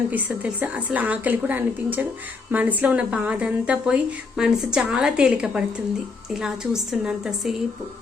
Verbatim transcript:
అనిపిస్తుంది తెలుసా, అసలు ఆకలి కూడా అనిపించదు. మనసులో ఉన్న బాధ అంతా పోయి మనసు చాలా తేలిక పడుతుంది ఇలా చూస్తున్నంతసేపు.